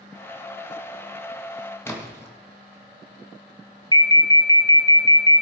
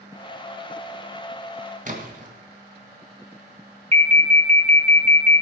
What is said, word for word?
(no speech)